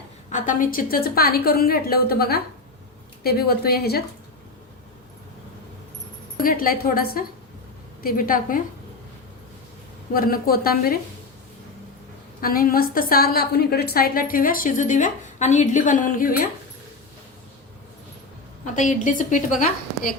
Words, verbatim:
आता मी चिंचेचं पाणी करून घेतलं होतं बघा, ते बी ओतूया ह्याच्यात. घेतलाय थोडासा, ते बी टाकूया. वरनं कोथिंबीर आणि मस्त सारला आपण इकडे साईडला ठेवूया, शिजू देऊया आणि इडली बनवून घेऊया. आता इडलीचं पीठ बघा एक